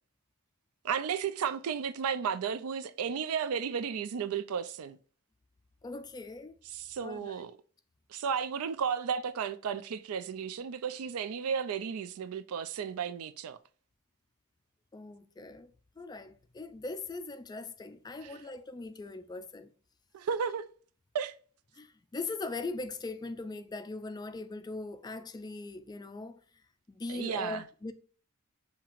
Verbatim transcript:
Unless it's something with my mother, who is anyway a very, very reasonable person. Okay. All right. So, so I wouldn't call that a con- conflict resolution because she's anyway a very reasonable person by nature. Okay. All right. It, this is interesting. I would like to meet you in person. This is a very big statement to make that you were not able to actually, you know, deal or Yeah. with.